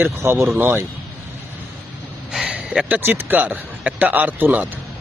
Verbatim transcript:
এর খবর নয়। একটা চিৎকার, একটা আর্তনাদ।